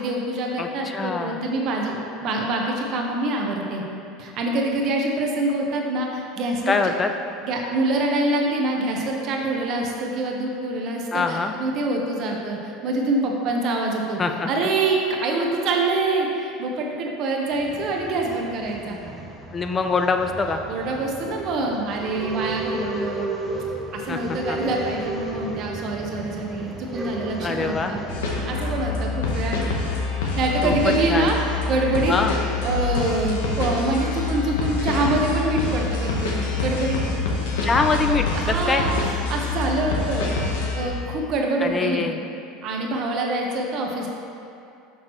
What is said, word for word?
देवपूजा करतात, अच्छा. तोपर्यंत मी माझी बा बाकीची कामं मी आवरते. आणि कधी-कधी असे प्रसंग होतात ना, गॅसवर काय चा होतात? गॅ मुलं रडायला लागली ना, गॅसवर चहा ठेवलेला असतो किंवा दूध ठेवलेलं असतं, हां, हां. मग ते ओतू जातं. मग तिथून पप्पांचा आवाज येतो, "अरे, काय ओतू चाललंय?" मग पटकन पळत जायचं आणि गॅस बंद करायचा. आणि मग ओरडा बसतो का? ओरडा बसतो ना मग, "अरे, वाया घालवलं, असं नव्हतं करायला पाहिजे." पण मग त्या "सॉरी, सॉरी, सॉरी, चुकून झालं, लक्ष अरे वाह! नव्हतं." असं पण होतं खूप वेळा. नाहीतर खूपच कधी-कधी ना, छान. गडबडीत हां. अ, प म्हणजे चुकून-चुकून चहामध्ये पण मीठ पडतं कधी-कधी गडबडीत. चहामध्ये मीठ कसं काय? हां, असं झालं होतं. अ, खूप गडबड होती अरे! आणि भावाला जायचं होतं ऑफिस